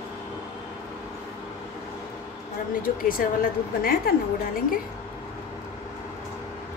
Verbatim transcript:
और हमने जो केसर वाला दूध बनाया था ना वो डालेंगे।